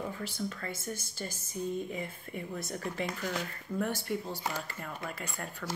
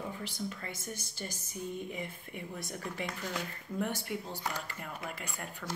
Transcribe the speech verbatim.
over some prices to see if it was a good bang for most people's buck. Now, like I said, for